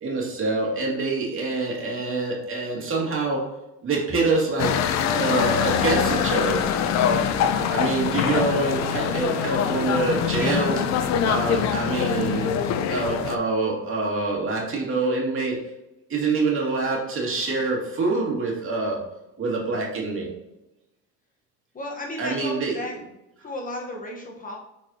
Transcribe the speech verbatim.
in the cell, and they and and and somehow they pit us like uh, against each other. I mean, do you know in, in, in the jail? Um, I mean, uh, uh, uh, Latino inmate isn't even allowed to share food with uh with a black inmate. Well, I mean, I that mean, goes they, back to a lot of the racial politics.